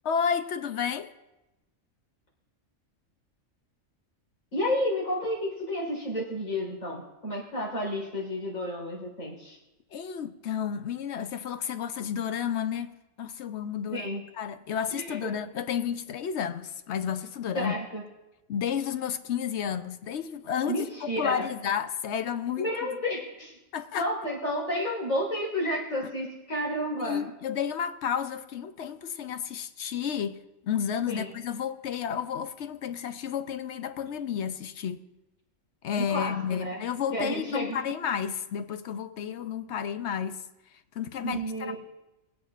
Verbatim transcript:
Oi, tudo bem? E aí, me conta aí o que que tu tem assistido esses dias, então? Como é que tá a tua lista de, de doramas recentes? Então, menina, você falou que você gosta de dorama, né? Nossa, eu amo dorama. Sim, Cara, eu assisto dorama. Eu tenho vinte e três anos, mas eu assisto dorama certo. desde os meus quinze anos, desde antes de Mentira! popularizar. Sério, há muito. Meu Deus! Nossa, então tem um bom tempo já que tu assiste. Caramba! Sim, eu dei uma pausa, eu fiquei um tempo sem assistir, uns anos depois Sim, eu voltei. Eu, vou- eu fiquei um tempo sem assistir, voltei no meio da pandemia a assistir. um clássico, É, né? eu Que a voltei gente e não chega. parei mais. Depois que eu voltei, eu não parei mais. Tanto que a minha lista era